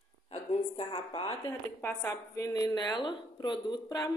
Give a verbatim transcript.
alguns carrapatos, vai ter que passar veneno nela, produto para